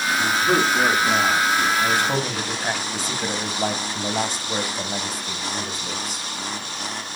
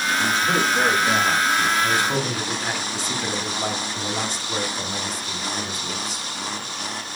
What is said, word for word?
He's very, very bad. I was hoping to detect the secret of his life in the last word from Legacy in his lips.